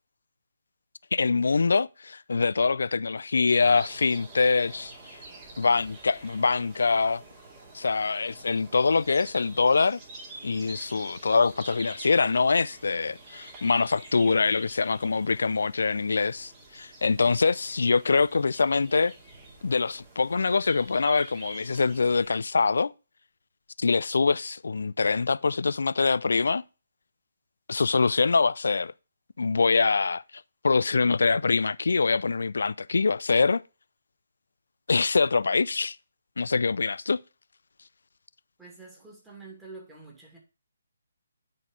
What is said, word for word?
El mundo de todo lo que es tecnología, fintech, banca banca, o sea, es el todo lo que es el dólar y su toda la parte financiera, no es de manufactura y lo que se llama como brick and mortar en inglés. Entonces, yo creo que precisamente de los pocos negocios que pueden haber, como dices, el de de calzado, si le subes un treinta por ciento de su materia prima, su solución no va a ser, voy a producir mi materia prima aquí, o voy a poner mi planta aquí, va a ser ese otro país. No sé qué opinas tú. Pues es justamente lo que mucha gente